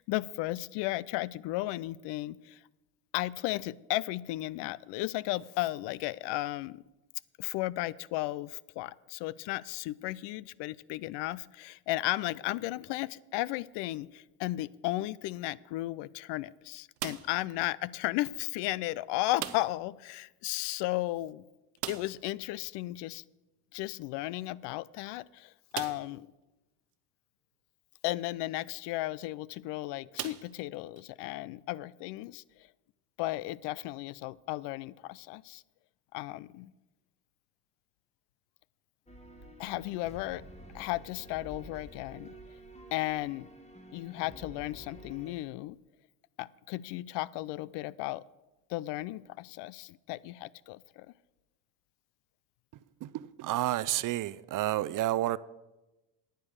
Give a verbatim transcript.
The first year I tried to grow anything, I planted everything in that. It was like a, a like a um, four by twelve plot, so it's not super huge, but it's big enough. And I'm like, I'm gonna plant everything, and the only thing that grew were turnips, and I'm not a turnip fan at all. So it was interesting just just learning about that. Um, and then the next year, I was able to grow like sweet potatoes and other things, but it definitely is a, a learning process. Um, have you ever had to start over again and you had to learn something new? Uh, could you talk a little bit about the learning process that you had to go through? Ah, I see. Uh, yeah, I want to